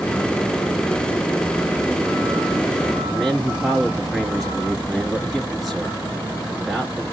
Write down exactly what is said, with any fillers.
The men who followed the framers of the new plan were a different sort. Without them,